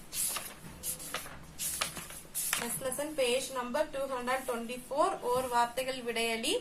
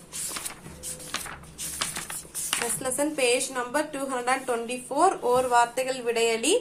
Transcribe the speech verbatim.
lesson page number two hundred twenty-four ஓர் வார்த்தைகள் விடையளி